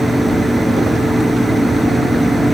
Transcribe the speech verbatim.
(no speech)